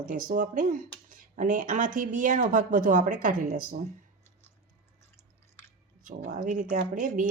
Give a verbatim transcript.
દેશું આપણે અને આમાંથી બિયાનો ભાગ બધો આપણે કાઢી લેશું. જો આવી રીતે આપણે બિયા